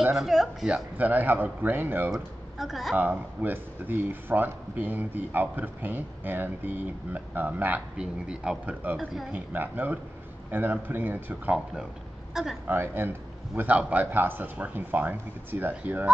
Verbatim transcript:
then strokes? Yeah, then I have a gray node. Okay. Um, with the front being the output of paint and the uh, matte being the output of okay. the paint matte node. And then I'm putting it into a comp node. Okay. All right, and without bypass, that's working fine. You can see that here.